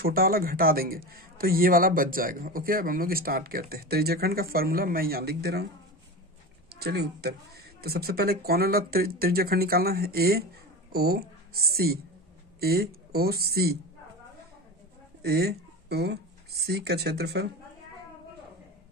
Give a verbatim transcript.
छोटा वाला घटा देंगे तो ये वाला बच जाएगा। ओके, अब हम लोग स्टार्ट करते हैं। त्रिज्यखंड का फॉर्मूला मैं यहाँ लिख दे रहा हूँ। चलिए उत्तर, तो सबसे पहले कौन वाला त्रिज्यखंड निकालना है, ए ओ सी, ए ओ सी, ए ओ सी का क्षेत्रफल